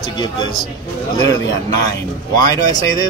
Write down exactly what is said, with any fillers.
to give this literally a nine. Why do I say this?